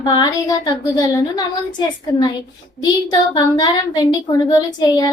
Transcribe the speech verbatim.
భారీగా తగ్గుదలను నమోదు చేస్తున్నాయి. దీంతో బంగారం, వెండి కొనుగోలు చేయాలి